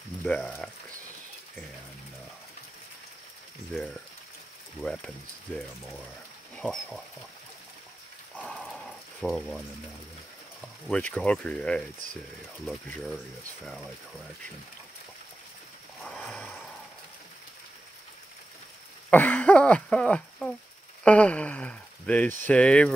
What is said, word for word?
backs and uh, their weapons there more for one another, which co-creates a luxurious phallic collection. They say